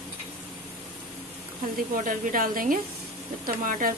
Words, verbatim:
हल्दी पाउडर भी डाल देंगे। जब टमाटर